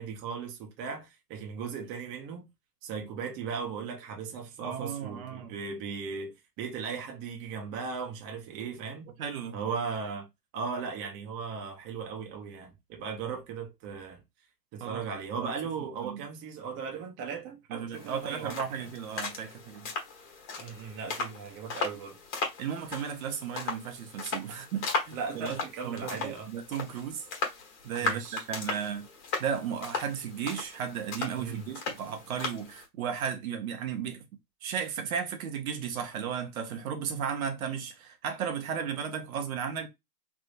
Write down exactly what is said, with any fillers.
عادي خالص وبتاع، لكن الجزء التاني منه سايكوباتي بقى، وبقول لك حابسها في اه قفص اه وبيقتل اي حد يجي جنبها ومش عارف ايه، فاهم؟ طب حلو ده. هو اه لا يعني هو حلو قوي قوي يعني، يبقى جرب كده ت- خلاص تتفرج عليه. هو خلاص بقاله اشوف هو كام سيزون؟ اه ده غالبا ثلاثة، حاجة زي اه كده تلاتة أربعة ايوه. حاجة كده، اه فاكر حاجة. م- م، لا دي هيعجبك قوي برضه. المهم أكملك لاست مرايدر ما ينفعش يتفلسفوا. لا لا خلاص تكمل الموضوع عادي ده اه. ده توم كروز. ده يا باشا ماشي. كان آه، ده م- حد في الجيش، حد قديم قوي في م- الجيش، عبقري و- وحد يعني بي- شايف فاهم فكرة الجيش دي صح، اللي هو انت في الحروب بصفة عامة انت مش، حتى لو بتحارب لبلدك غصب عنك